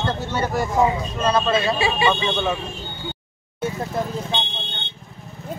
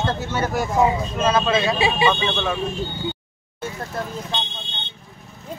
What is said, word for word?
तो फिर मेरे को एक सौ सुनाना पड़ेगा अपने ब्लॉग में। देख सकते हैं अभी ये काम